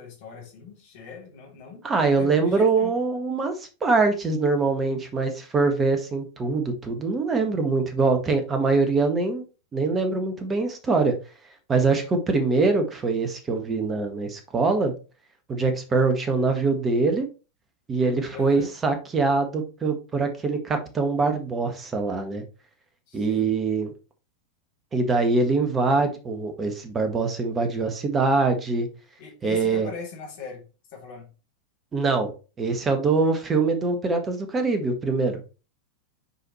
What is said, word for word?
história, assim, Cher, não não Ah, eu lembro de lembro jeito nenhum. umas partes normalmente, mas se for ver assim tudo, tudo, não lembro muito. Igual tem a maioria eu nem, nem lembro muito bem a história. Mas acho que o primeiro, que foi esse que eu vi na, na escola, o Jack Sparrow tinha o navio dele e ele foi Aham, saqueado por, por aquele Capitão Barbossa lá, né? sim. E, e daí ele invade, o, esse Barbossa invadiu a cidade. E esse não é, aparece na série que você tá falando? não, esse é o do filme do Piratas do Caribe, o primeiro.